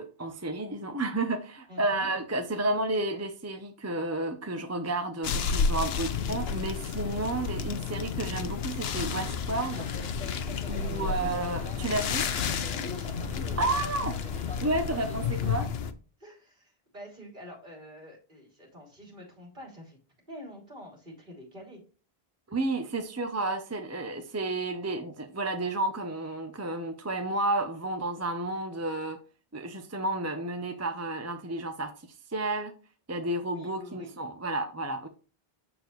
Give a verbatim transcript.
En série, disons. euh, que c'est vraiment les, les séries que, que je regarde parce que je vois un peu de fond. Mais sinon, les, une série que j'aime beaucoup, c'était Westworld. Où, euh, tu l'as vu? Ah ouais, t'aurais pensé quoi? Bah, c'est, alors, euh, attends, si je me trompe pas, ça fait très longtemps, c'est très décalé. Oui, c'est sûr, euh, c'est, euh, c'est des, d- voilà, des gens comme, comme toi et moi vont dans un monde euh, justement me- mené par euh, l'intelligence artificielle. Il y a des robots Oui, oui, qui ne oui. sont, voilà, voilà.